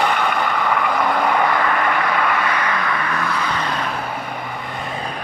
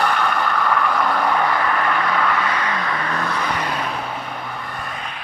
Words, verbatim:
(no speech)